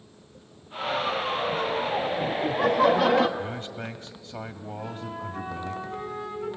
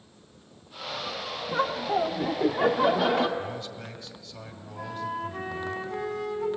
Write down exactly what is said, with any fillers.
Ice banks, side walls and underbelly.